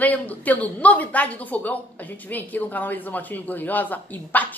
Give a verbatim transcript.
tendo, tendo novidade do fogão, a gente vem aqui no canal Elisa Martins Gloriosa e bate